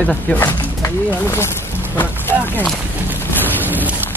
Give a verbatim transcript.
Yuk. Ayo, oke.